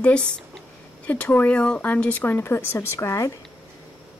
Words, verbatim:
This tutorial, I'm just going to put subscribe.